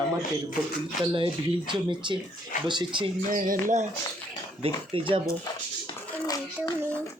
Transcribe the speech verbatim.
আমাদের বকুলতলায় ভিড় জমেছে, বসেছে মেলা, দেখতে যাব।